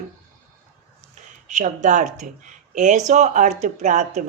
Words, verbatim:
शब्दार्थ। ऐसो अर्थ प्राप्त